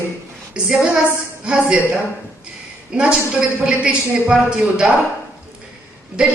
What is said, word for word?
З'явилась газета, начебто від політичної партії «Удар»,